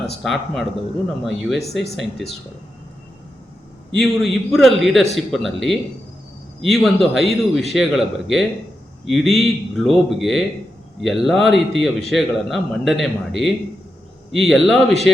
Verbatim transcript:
Start ಮಾಡಿದವರು ನಮ್ಮ U S A ಸೈಂಟಿಸ್ಟ್ಗಳು. ಇವರು ಇಬ್ಬರ ಲೀಡರ್ಶಿಪ್ನಲ್ಲಿ ಈ ಒಂದು ಐದು ವಿಷಯಗಳ ಬಗ್ಗೆ ಇಡೀ ಗ್ಲೋಬ್ಗೆ ಎಲ್ಲ ರೀತಿಯ ವಿಷಯಗಳನ್ನು ಮಂಡನೆ ಮಾಡಿ ಈ ಎಲ್ಲ ವಿಷಯ